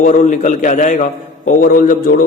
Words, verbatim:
Overall निकल के आ जाएगा। ओवरऑल जब जोड़ो